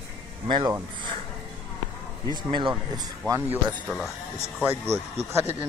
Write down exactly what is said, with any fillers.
Melons. This melon is one U S dollar. It's quite good. You cut it in